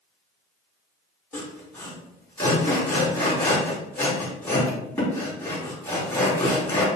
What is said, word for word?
(no speech)